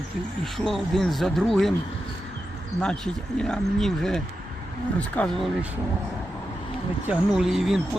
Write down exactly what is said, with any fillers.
Йшло один за другим, значить, я, мені вже розказували, що витягнули і він